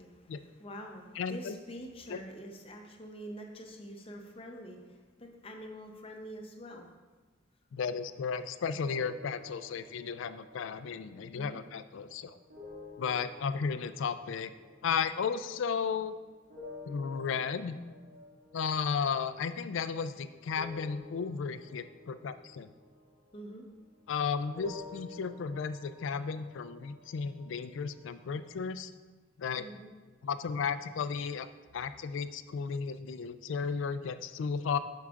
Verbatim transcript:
Yeah. Wow, And this but feature but is actually not just user friendly, but animal friendly as well. that is correct, especially your pets also. If you do have a pet, I mean, I do have a pet also. But over the topic, I also read. Uh, I think that was the cabin overheat protection. Mm-hmm. Um, this feature prevents the cabin from reaching dangerous temperatures, like Mm-hmm. automatically ac- activates cooling if the interior gets too hot.